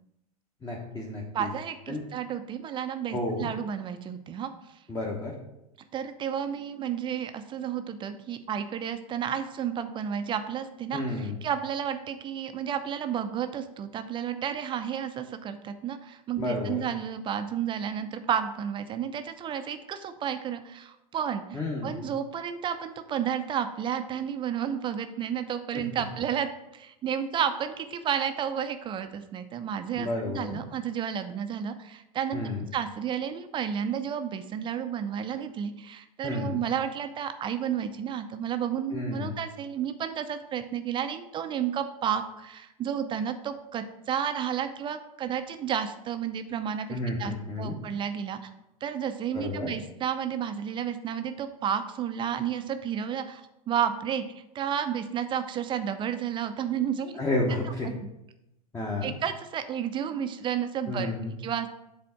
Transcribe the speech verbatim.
नक्कीच, नक्कीच. माझा एक पण किस्सा आठवते. मला ना हो. बेसन लाडू बनवायचे होते हां. बरोबर. तर तेव्हा मी म्हणजे असं होत होतं, की आईकडे असताना आईच स्वयंपाक बनवायची. आपलं असते ना, हं. की आपल्याला वाटते, की म्हणजे आपल्याला बघत असतो, तर आपल्याला वाटतं, "अरे हां, हे असं-असं करतात ना." मग बेसन बरोबर. झालं, भाजून झाल्यानंतर पाक बनवायचा आणि त्याच्यात सोडायचं. इतकं सोपं आहे खरं. पण, हं. पण जोपर्यंत आपण तो पदार्थ आपल्या हाताने बनवून बघत नाही ना, तोपर्यंत आपल्याला नेमकं आपण किती पाण्यात आहोत हे कळतच नाही. तर माझे असं बरोबर. झालं, माझं जेव्हा लग्न झालं, त्यानंतर मी हं. सासरी आले आणि मी पहिल्यांदा जेव्हा बेसन लाडू बनवायला घेतले, तर अ, हं. मला वाटलं आता आई बनवायची ना, तर मला बघून हं. बनवताच येईल. मी पण तसाच प्रयत्न केला आणि तो नेमका पाक जो होता ना, तो कच्चा राहिला किंवा कदाचित जास्त म्हणजे हं, प्रमाणापेक्षा हं, जास्त हं. उकडला गेला. तर जसे मी त्या बरोबर. बेसनामध्ये भाजलेल्या बेसनामध्ये तो पाक सोडला आणि असं फिरवलं, बापरे! त्या बेसनाचा अक्षरशः दगड झाला होता म्हणजे अरे बापरे! त्याचं हां. एकच असं एकजीव मिश्रण असं हं. बर्फी किंवा